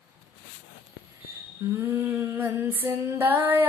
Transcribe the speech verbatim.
मनसिंदा